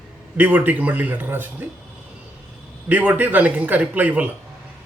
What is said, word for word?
డిఓటీకి మళ్ళీ లెటర్ రాసింది. డిఓటీ దానికి ఇంకా రిప్లై ఇవ్వాలి.